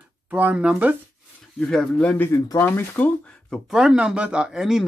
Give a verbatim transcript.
prime numbers. You have learned this in primary school. So prime numbers are any